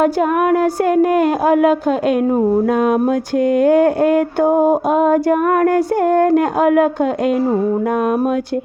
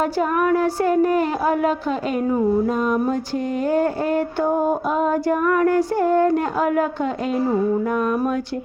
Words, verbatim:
અજાણશે ને અલખ એનું નામ છે, એ તો અજાણશે ને અલખ એનું નામ છે।